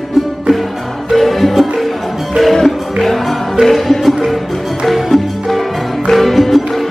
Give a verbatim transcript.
(no speech)